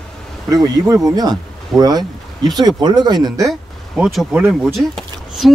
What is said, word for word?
그리고 입을 보면 뭐야, 입속에 벌레가 있는데? 어, 저 벌레는 뭐지?